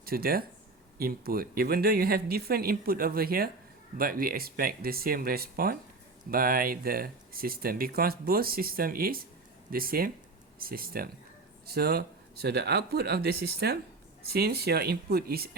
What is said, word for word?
to the input. Even though you have different input over here, but we expect the same response by the system because both system is the same system. So, so the output of the system, since your input is